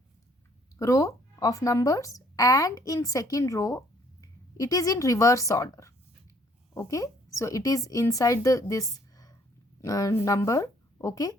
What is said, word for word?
row of numbers, and in second row it is in reverse order. Okay, so it is inside the this uh, number. Okay,